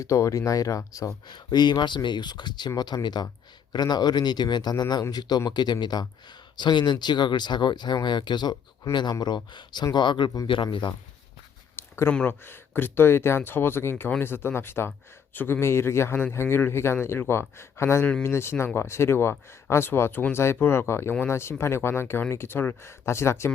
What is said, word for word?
또 어린아이라서 이 말씀에 익숙하지 못합니다. 그러나 어른이 되면 단단한 음식도 먹게 됩니다. 성인은 지각을 사용하여 계속 훈련함으로 선과 악을 분별합니다. 그러므로 그리스도에 대한 초보적인 교훈에서 떠납시다. 죽음에 이르게 하는 행위를 회개하는 일과 하나님을 믿는 신앙과 세례와 안수와 죽은 자의 부활과 영원한 심판에 관한 교훈의 기초를 다시 닦지